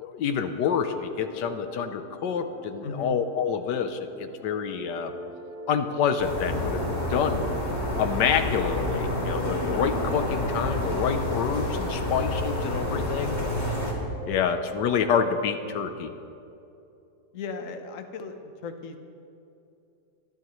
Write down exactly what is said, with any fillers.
even worse, if you get some that's undercooked and mm-hmm. all, all of this, it gets very uh, unpleasant then. But done immaculately, you know, the right cooking time, the right herbs and spices and everything. Yeah, it's really hard to beat turkey. Yeah, I I feel like turkey